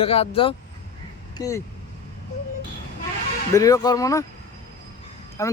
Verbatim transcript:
কাজ যাও কি ভিডিও করবো না।